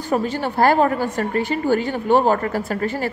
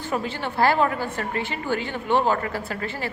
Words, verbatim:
from region of higher water concentration to a region of lower water concentration